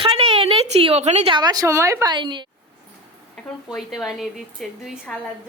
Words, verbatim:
ওখানে এনেছি, ওখানে যাওয়ার সময় পাইনি। এখন পইতে বানিয়ে দিচ্ছে দুই শালার।